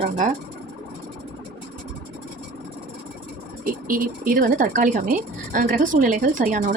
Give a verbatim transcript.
போடுறாங்க. இது வந்து தற்காலிகமே. கிரக சூழ்நிலைகள் சரியான